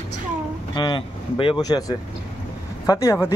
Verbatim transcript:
হ্যাঁ ভাইয়া বসে আছে। ফাতিহা ফাতিহা